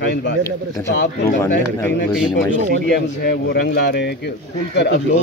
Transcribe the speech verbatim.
तो आपको लगता है कि कहीं ना कहीं पर जो सी डी एम्स है वो रंग ला रहे हैं कि खुलकर अब लोग